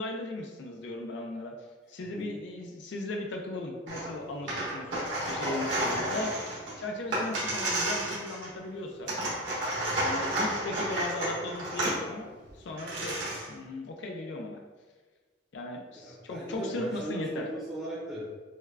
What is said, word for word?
uzaylı demişsiniz diyorum ben onlara. Sizi bir, sizle bir takılalım. Nasıl anlatıyorsunuz? Çerçevesini nasıl anlatabiliyorsa üstteki biraz adaptasyonu sonra okey geliyor mu ben? Yani çok çok sırıtmasın yeter.